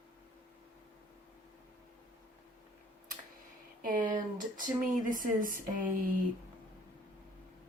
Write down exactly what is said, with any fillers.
And to me, this is a